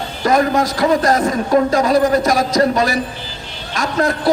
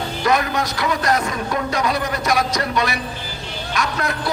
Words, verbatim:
দশ মাস ক্ষমতায় আছেন, কোনটা ভালোভাবে চালাচ্ছেন বলেন? আপনার